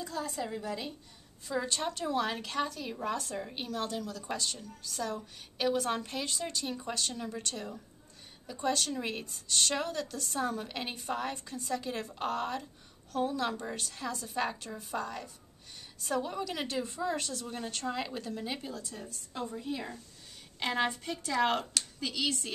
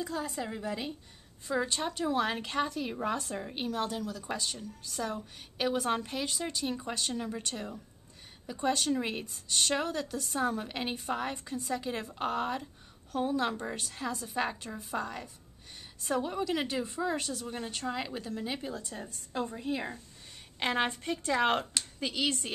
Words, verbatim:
Class, everybody. For chapter one, Kathy Rosser emailed in with a question. So it was on page thirteen, question number two. The question reads, show that the sum of any five consecutive odd whole numbers has a factor of five. So what we're going to do first is we're going to try it with the manipulatives over here. And I've picked out the easiest.